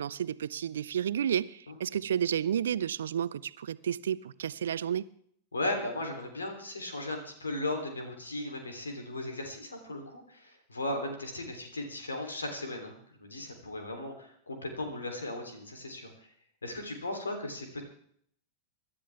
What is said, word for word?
Lancer des petits défis réguliers. Est-ce que tu as déjà une idée de changement que tu pourrais tester pour casser la journée? Ouais, bah, moi j'aimerais bien, tu sais, changer un petit peu l'ordre de mes routines ou même essayer de nouveaux exercices, hein, pour le coup, voire même tester une activité différente chaque semaine, hein. Je me dis ça pourrait vraiment complètement bouleverser la routine, ça c'est sûr. Est-ce que tu penses toi que c'est peut